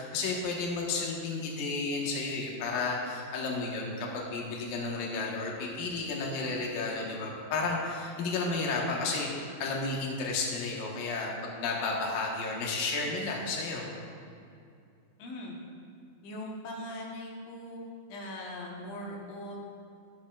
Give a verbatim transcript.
Kasi pwede magsilbing ideya yan sa'yo, eh, para alam mo yun, kapag bibili ka ng regalo or pipili ka ng ireregalo, 'di ba? Parang hindi ka na mahirapan kasi alam mo yung interest nila, eh, o kaya 'pag nababahagi or nashi-share nila sa'yo. Hmm, yung panganay ko, ah, more of